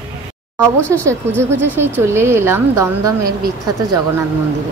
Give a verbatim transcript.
অবশেষে খুঁজে খুঁজে সেই চলে এলাম দমদমের বিখ্যাত জগন্নাথ মন্দিরে।